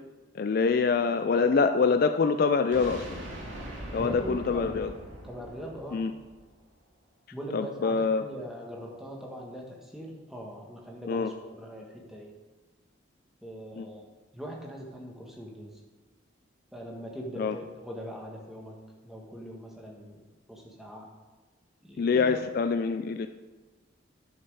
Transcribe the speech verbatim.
اللي هي ولا لا ولا ده كله تبع الرياضة أصلا؟ هو ده ده كله كله تبع اه الرياضة. تبع الرياضة اه. امم بقول لك بقى طب في عادات اه تانية جربتها طبعا لها تأثير اه. احنا خلينا بقى آه، نذكر الحتة دي. مم، آه الواحد كان عايز يتعلم كورس انجليزي. فلما تبدأ اه ت- تاخدها بقى عادة في يومك، لو كل يوم مثلا نص ساعة. ليه عايز تتعلم إنجليزي؟